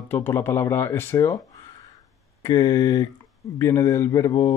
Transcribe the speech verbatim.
por la palabra S E O, que viene del verbo